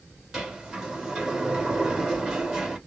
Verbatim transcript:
(no speech)